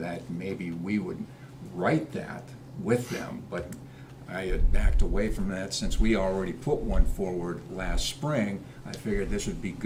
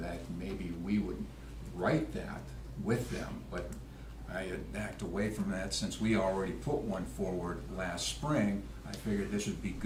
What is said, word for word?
that maybe we would write that with them, but I had backed away from that since we already put one forward last spring. I figured this would be good.